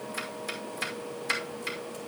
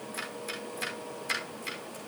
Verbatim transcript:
(no speech)